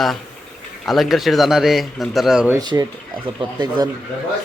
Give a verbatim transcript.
अलंकार शेठ जाणार आहे, नंतर रोहित शेठ, असं प्रत्येकजण